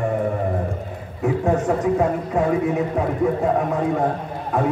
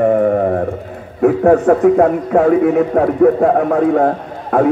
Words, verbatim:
Kita saksikan kali ini tarjeta Amarilla